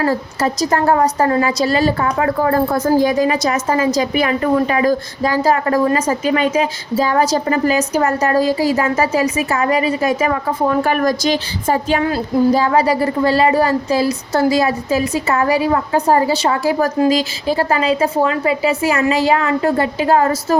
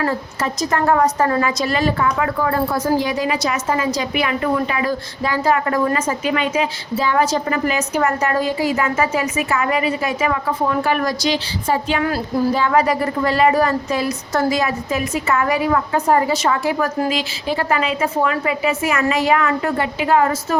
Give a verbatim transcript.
ఖచ్చితంగా వస్తాను, నా చెల్లెళ్ళు కాపాడుకోవడం కోసం ఏదైనా చేస్తానని చెప్పి అంటూ ఉంటాడు. దాంతో అక్కడ ఉన్న సత్యం అయితే దేవా చెప్పిన ప్లేస్కి వెళ్తాడు. ఇక ఇదంతా తెలిసి కావేరికి అయితే ఒక ఫోన్ కాల్ వచ్చి సత్యం దేవా దగ్గరికి వెళ్ళాడు అని తెలుస్తుంది. అది తెలిసి కావేరి ఒక్కసారిగా షాక్ అయిపోతుంది. ఇక తనైతే ఫోన్ పెట్టేసి అన్నయ్య అంటూ గట్టిగా అరుస్తూ